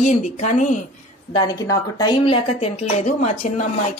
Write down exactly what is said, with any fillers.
అయ్యింది, కానీ దానికి నాకు టైం లేక తింటలేదు. మా చిన్న అమ్మాయికి